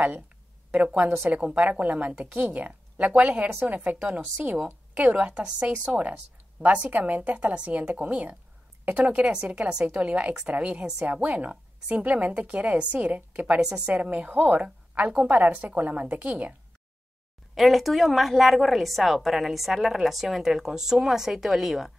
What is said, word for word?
pero cuando se le compara con la mantequilla, la cual ejerce un efecto nocivo que duró hasta seis horas, básicamente hasta la siguiente comida. Esto no quiere decir que el aceite de oliva extra virgen sea bueno, simplemente quiere decir que parece ser mejor al compararse con la mantequilla. En el estudio más largo realizado para analizar la relación entre el consumo de aceite de oliva